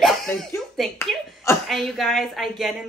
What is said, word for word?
Thank you. Thank you. And you guys, I get in